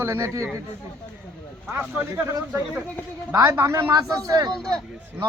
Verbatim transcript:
ভাই বামে মাছ আছে।